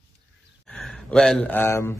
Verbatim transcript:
Well, um,